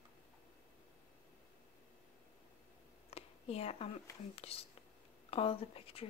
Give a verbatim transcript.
Yeah, I'm, I'm just, all the pictures